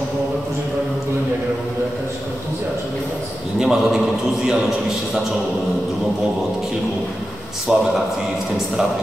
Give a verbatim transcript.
Później prawie w ogóle nie grał, jakaś kontuzja czy nie? Nie ma żadnej kontuzji, ale oczywiście zaczął drugą połowę od kilku słabych akcji, w tym strat.